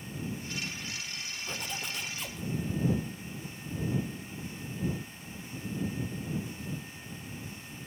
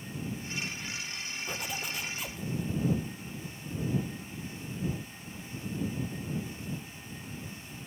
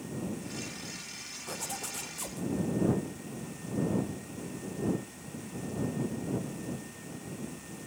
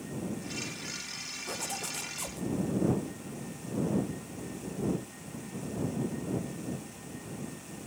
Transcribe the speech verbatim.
(no speech)